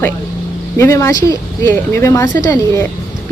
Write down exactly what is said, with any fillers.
မြေပြင်မှာရှိမြေပြင်မှာဆက်တက်နေတဲ့